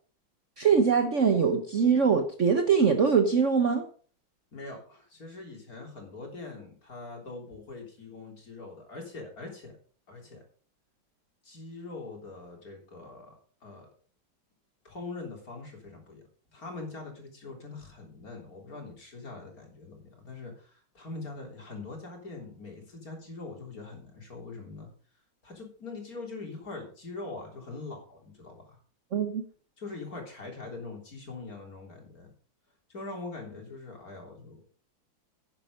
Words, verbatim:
这家店有鸡肉，别的店也都有鸡肉吗？没有，其实以前很多店它都不会提供鸡肉的，而且而且而且鸡肉的这个呃烹饪的方式非常不一样。他们家的这个鸡肉真的很嫩，我不知道你吃下来的感觉怎么样，但是他们家的很多家店每一次加鸡肉，我就会觉得很难受，为什么呢？它就那个鸡肉就是一块鸡肉啊，就很老，你知道吧？嗯，就是一块柴柴的那种鸡胸一样的那种感觉，就让我感觉就是哎呀，我就